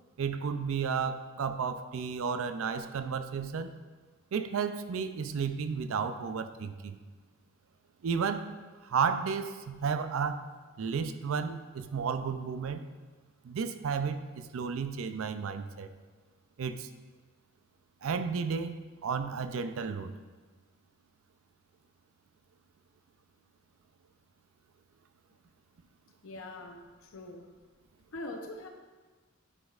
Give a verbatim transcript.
It could be a cup of tea or a nice conversation. It helps me sleeping without overthinking. Even hard days have a list one small good moment. This habit slowly changed my mindset. It's end the day on a gentle note. Yeah, true. I also have